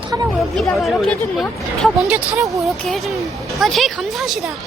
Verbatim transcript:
타라고 여기다가 이렇게 해줬네요. 저 먼저 타라고 이렇게 해준. 아 되게 감사하시다.